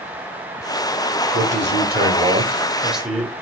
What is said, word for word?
Tot i Zhuhai Wu, es